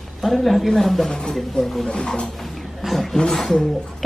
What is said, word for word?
Parang lahat yung naramdaman ko din, formula, diba? Sa puso.